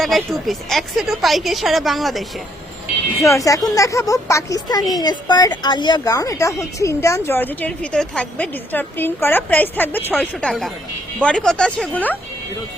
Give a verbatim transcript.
টাকায় two piece এক সেটও পাইকারি সারা বাংলাদেশে। জর্জ এখন দেখাবো পাকিস্তানি ইন্সপায়ার্ড আলিয়া গাউন। এটা হচ্ছে ইন্ডিয়ান জর্জেটের ভিতরে থাকবে, ডিজিটাল প্রিন্ট করা, প্রাইস থাকবে ছয়শো টাকা। বডি কত আছে এগুলো?